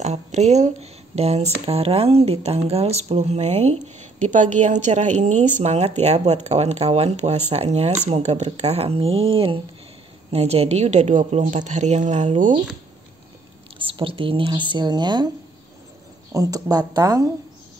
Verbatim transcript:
April dan sekarang di tanggal sepuluh Mei. Di pagi yang cerah ini semangat ya buat kawan-kawan puasanya, semoga berkah, amin. Nah, jadi udah dua puluh empat hari yang lalu. Seperti ini hasilnya. Untuk batang